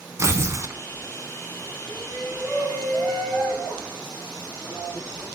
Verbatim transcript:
(no speech)